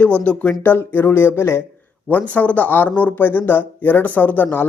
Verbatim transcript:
ಒಂದು ಕ್ವಿಂಟಲ್ ಈರುಳ್ಳಿಯ ಬೆಲೆ ಒಂದು ಸಾವಿರದ ಆರುನೂರು ರೂಪಾಯಿದಿಂದ ಎರಡು ಸಾವಿರದ ನಾಲ್ಕು